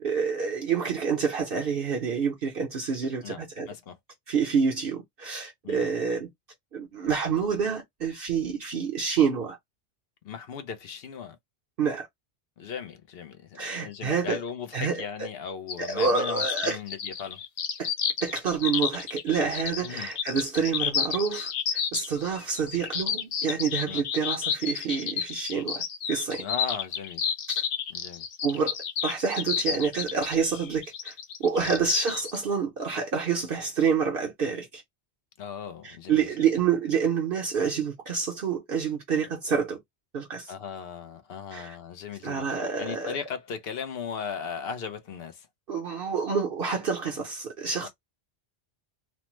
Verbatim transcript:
آآ يمكنك أن تبحث عليه هذه يمكنك أن تسجّله نعم، وتبحث عنه أسمع. في في يوتيوب. إمم. آآ محمودة في في الشينوا. محمودة في الشينوا. نعم. جميل، جميل، جميل. هل هذا هو ه مضحك يعني أو ما ما نوع الstream الذي يفعله؟ أكثر من مضحك. لا، هذا اهم، هذا streamer معروف استضاف صديق له، يعني ذهب إمم. للدراسة في في في الشينوا، في الصين. آه جميل، جميل. وراح تحدث يعني ق راح يسرد لك، وهذا الشخص أصلًا راح راح يصبح streamer بعد ذلك. آه ل جميل. لأنه لأنه الناس أُعجبوا بقصته، أُعجبوا بطريقة سرده للقصة. آه، آه، جميل ف جدًا. يعني طريقة كلامه أ أعجبت الناس. م م وحتى القصص شخص